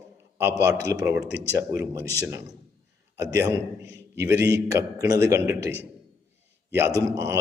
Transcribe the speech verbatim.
ആ പാട്ടിൽ പ്രവർത്തിച്ച ഒരു മനുഷ്യനാണ് അദ്ദേഹം. ഇവർ ഈ കക്കണത് കണ്ടിട്ട് അതും